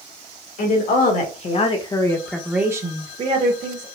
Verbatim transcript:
And in all that chaotic hurry of preparation, three other things